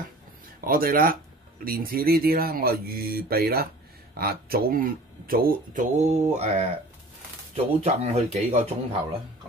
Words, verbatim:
我哋啦，連似呢啲啦，我預備啦，啊早早早誒、呃、早浸去幾個鐘頭啦，咁